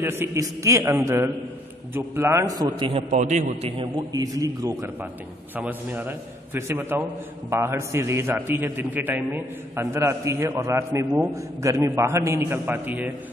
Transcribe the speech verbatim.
जैसे इसके अंदर जो प्लांट्स होते हैं, पौधे होते हैं, वो इजीली ग्रो कर पाते हैं। समझ में आ रहा है? फिर से बताऊं, बाहर से रेज आती है दिन के टाइम में, अंदर आती है और रात में वो गर्मी बाहर नहीं निकल पाती है